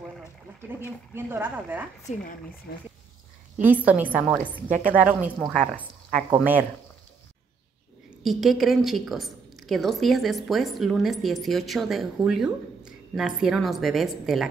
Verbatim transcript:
Bueno, las quieres bien, bien doradas, ¿verdad? Sí, mami. Sí. Listo, mis amores, ya quedaron mis mojarras. A comer. ¿Y qué creen, chicos? Que dos días después, lunes dieciocho de julio, nacieron los bebés de la